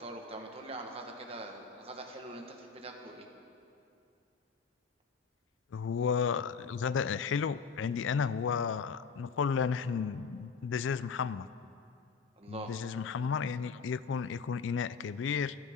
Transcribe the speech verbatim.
اقول له طب ما تقول لي على الغدا كده، الغدا الحلو اللي انت تحب تاكله ايه؟ هو الغداء الحلو عندي أنا هو نقول نحن دجاج محمر. الله. دجاج محمر يعني يكون يكون إناء كبير،